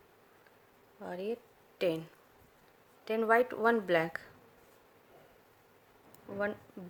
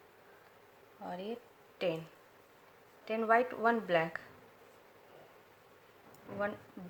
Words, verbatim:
और ये ten, ten white one black, one